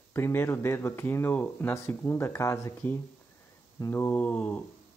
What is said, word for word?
Primeiro dedo aqui no, na segunda casa aqui, no